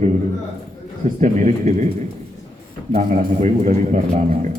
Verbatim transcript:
System இருக்குது, நாங்கள் அங்கே போய் உதவி பெறலாமாங்க.